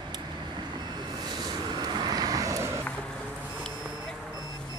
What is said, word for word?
(no speech)